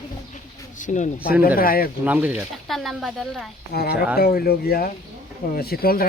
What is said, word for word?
বাদল রায়, নাম কি? একটার নাম বাদল রায় আর আরেকটা হইল গিয়া শীতল রায়।